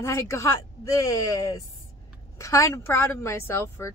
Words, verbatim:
And I got this. Kind of proud of myself for